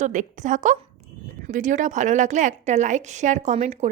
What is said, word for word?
তো দেখতে থাকো। ভিডিওটা ভালো লাগলে একটা লাইক শেয়ার কমেন্ট করে